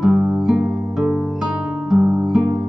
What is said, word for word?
(no speech)